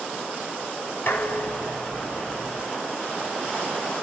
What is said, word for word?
(no speech)